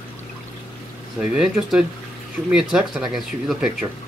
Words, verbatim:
So if you're interested, shoot me a text and I can shoot you the picture.